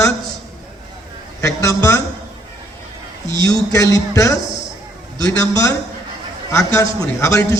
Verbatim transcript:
এক number eucalyptus, দুই number আকাশমণি। আবার একটু